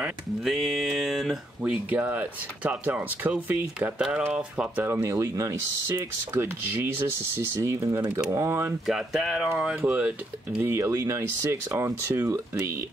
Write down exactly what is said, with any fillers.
Alright, then we got Top Talents Kofi. Got that off. Pop that on the Elite ninety-six. Good Jesus, is this even going to go on? Got that on. Put the Elite ninety-six onto the